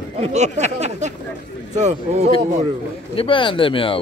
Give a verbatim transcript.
Co? O kurwa. Nie będę miał.